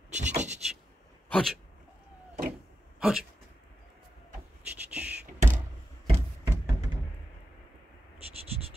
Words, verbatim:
Ci, ci, ci, ci. Chodź. Chodź. Ci, ci, ci. Ci, ci, ci, ci.